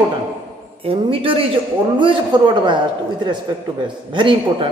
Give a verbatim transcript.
important. Emitter is always forward biased with respect to base. Very important.